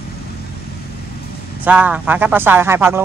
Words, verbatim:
Xa, phán cắt nó xa hai phăng luôn.